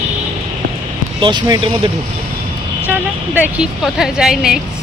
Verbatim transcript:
দশ মিনিটের মধ্যে ঢুকবো। চলো দেখি কোথায় যাই নেক্সট।